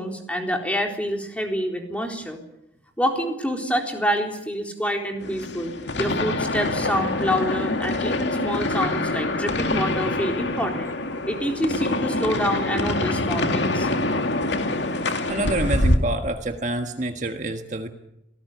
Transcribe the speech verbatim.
and the air feels heavy with moisture. Walking through such valleys feels quiet and peaceful. Your footsteps sound louder, and even small sounds like dripping water feel important. It teaches you to slow down and notice small things. Another amazing part of Japan's nature is the